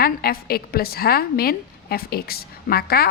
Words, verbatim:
F X plus H min Fx. Maka